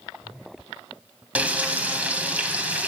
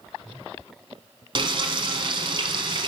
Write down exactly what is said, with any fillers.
(no speech)